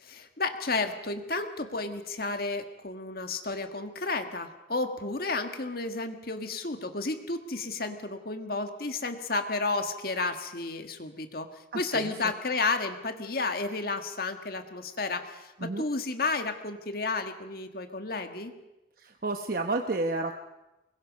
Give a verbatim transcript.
Beh, certo, intanto puoi iniziare con una storia concreta oppure anche un esempio vissuto, così tutti si sentono coinvolti senza però schierarsi subito. Ha Questo aiuta senso. a creare empatia e rilassa anche l'atmosfera. Ma tu Mh-mh. usi mai racconti reali con i tuoi colleghi? Oh sì, a volte